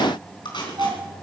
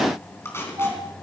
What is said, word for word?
(no speech)